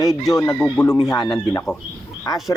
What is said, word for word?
medyo nagugulumihanan din ako. Ah,